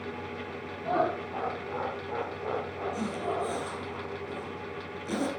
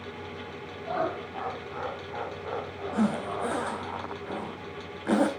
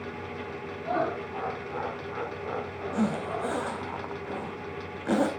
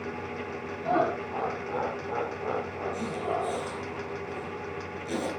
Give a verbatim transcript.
(no speech)